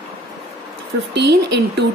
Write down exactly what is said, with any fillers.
fifteen into